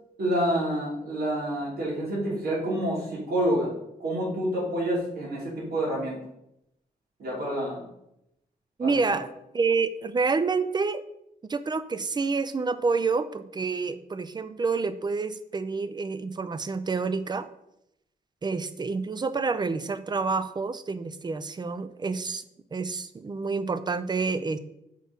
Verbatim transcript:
la, la inteligencia artificial como psicóloga, ¿cómo tú te apoyas en ese tipo de herramienta? Ya para, para terminar. Mira, eh, realmente yo creo que sí es un apoyo porque, por ejemplo, le puedes pedir eh, información teórica, este, incluso para realizar trabajos de investigación es, es muy importante. eh,